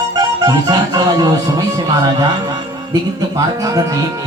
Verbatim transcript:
વિચાર કરવા જેવો સમય છે મહારાજા. દીકરી તો પારકા ઘરની